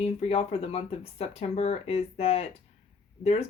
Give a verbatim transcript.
for y'all for the month of September is that there's